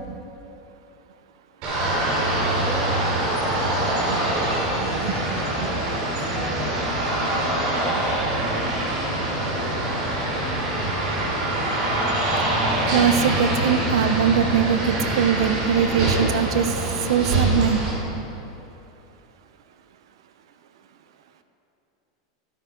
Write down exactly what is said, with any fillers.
Classically, album that never gets old and variations are just so sublime.